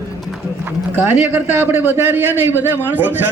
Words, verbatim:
કાર્યકર્તા આપણે બધા રહ્યા ને એ બધા માણસો